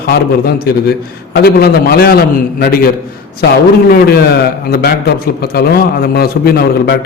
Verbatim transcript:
Harbour தான் தெரியுது. அதே போல் அந்த மலையாளம் நடிகர் ஸோ அவர்களுடைய அந்த பேக்ட்ராப்ஸில் பார்த்தாலும் அந்த சுபீன் அவர்கள் பேக்